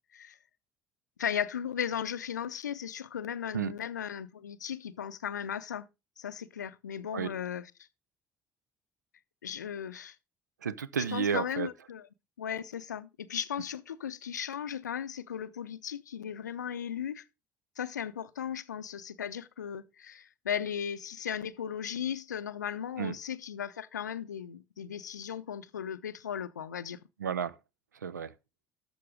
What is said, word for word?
Enfin, il y a toujours des enjeux financiers. C'est sûr que même un, mmh. même un politique, il pense quand même à ça. Ça, c'est clair. Mais bon, Oui. euh, je, C'est tout est je pense lié, quand en même fait. que... Ouais, c'est ça. Et puis, je pense surtout que ce qui change quand même, c'est que le politique, il est vraiment élu. Ça, c'est important, je pense. C'est-à-dire que ben, les, si c'est un écologiste, normalement, on Mmh. sait qu'il va faire quand même des, des décisions contre le pétrole, quoi, on va dire. Voilà, c'est vrai.